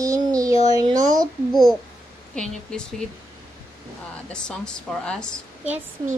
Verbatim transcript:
in your notebook. Can you please read uh, the songs for us? Yes, Miss.